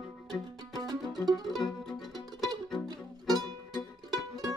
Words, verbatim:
(no speech)